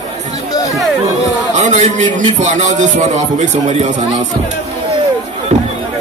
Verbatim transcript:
I don't know if me, me for announce this one or for make somebody else announce it.